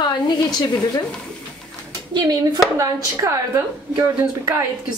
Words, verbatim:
haline geçebilirim. Yemeğimi fırından çıkardım. Gördüğünüz gibi gayet güzel.